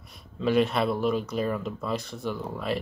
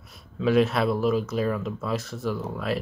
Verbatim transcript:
I'm gonna have a little glare on the box because of the light.